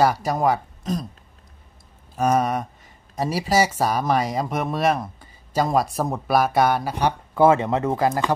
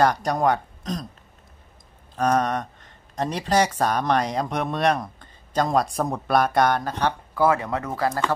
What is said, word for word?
จากจังหวัด อันนี้แพรกษาใหม่อำเภอเมืองจังหวัดสมุทรปราการนะครับก็เดี๋ยวมาดูกันนะครับ